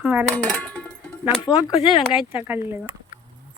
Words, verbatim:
வேறு இல்லை. நான் ஃபோக்கஸே வெங்காய தக்காளியில் தான்.